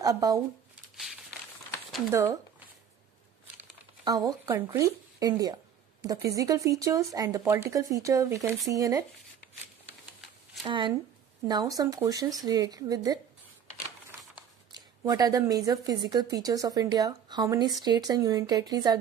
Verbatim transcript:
about the our country India, the physical features and the political feature we can see in it, and now some questions related with it. What are the major physical features of India? How many states and union territories are